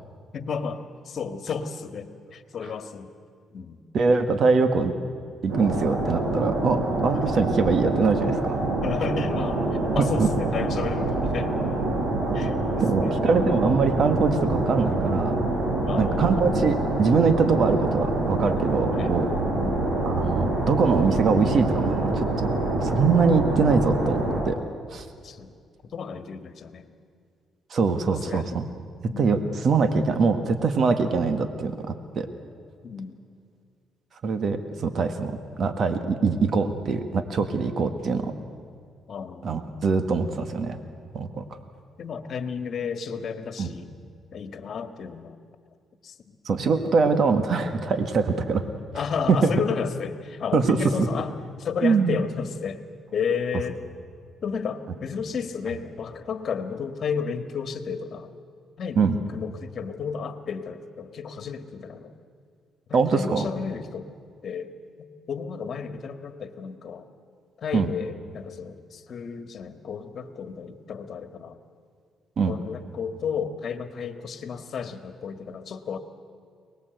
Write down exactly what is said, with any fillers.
まあまあ、そう、そうっすね。それはそう。うん、で、なんかタイ旅行行くんですよってなったら、あ、あの人に聞けばいいやってなるじゃないですか。まあ、そうっすね。タイ語喋れるからね。でも聞かれてもあんまり観光地とかわかんないから、なんか観光地、自分の行ったとこあることはわかるけど、こう、あの、どこのお店が美味しいとかもちょっと、そんなに行ってないぞと思って。言葉ができるんだじゃね。そうそうそうそう。絶対よ住まなきゃいけない。もう絶対住まなきゃいけないんだっていうのがあって。それで、そう、タイスも、あ、タイい行こうっていう、な長期で行こうっていうのを、ああのずーっと思ってたんですよね。その頃から。で、まあ、タイミングで仕事辞めたし、いいかなっていうのが、そう、仕事辞めたままタイ、タイ行きたかったから。ああ、そういうことなんですね。あ、そうそうそうそう。あ、そこでやってやったんですね。えー、でもなんか、珍しいですよね。バックパッカーでもともとタイ語勉強しててとか、タイに行く目的がもともとあってみたいな人が結構初めて聞いたから、ね。あ、本当ですか？タイ語喋れる人って、子供が前に見たなくなった人なんかは、タイで、なんかその、スクールじゃない、語学学校みたいに行ったことあるから、語学学校とタイマタイ古式マッサージの学校行ってたから、ちょっと